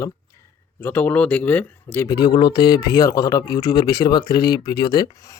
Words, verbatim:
যতগুলো দেখবে যে ভিডিওগুলোতে ভিআর কথাটা ইউটিউবের বেশিরভাগ থ্রি ডি ভিডিওতে